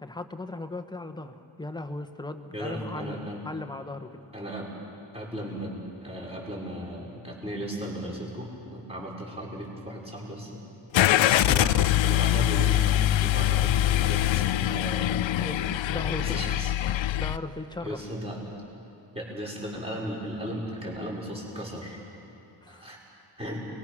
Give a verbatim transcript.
يعني حطه مطرح ما بيقعد كده على ظهره. يا لهوي يا اسطى، الواد يا لهوي، علم انا علم على ظهره كده. انا قبل ما آه، قبل ما اتنقل لسه لمدرستكم عملت الحركه دي في واحد صاحبي بس. وبعدها ظهره كده، ظهره كده يتشرب. بس انت يا بس ده القلم القلم كان قلم رصاص اتكسر.